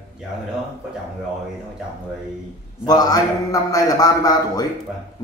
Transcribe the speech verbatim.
Vợ người đó có chồng rồi, thôi chồng rồi. Vợ anh năm nay là ba mươi ba tuổi. Vâng.